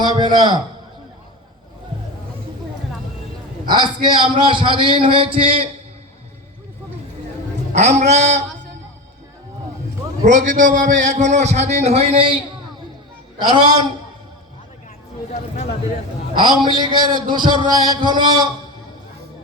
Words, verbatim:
হবে না। আজকে আমরা স্বাধীন হয়েছি, আমরা প্রকৃতভাবে এখনো স্বাধীন হইনি, কারণ আওয়ামী লীগের দোসররা এখনো